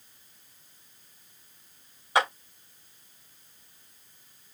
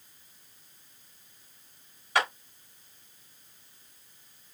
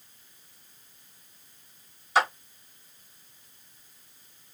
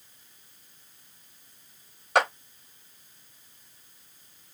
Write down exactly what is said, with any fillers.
(no speech)